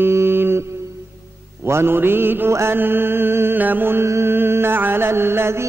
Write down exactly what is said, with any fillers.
ونريد أن نمن على الذين